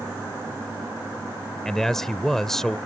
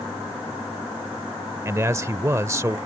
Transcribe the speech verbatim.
And as he was so